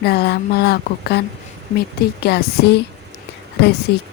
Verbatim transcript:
dalam melakukan mitigasi risiko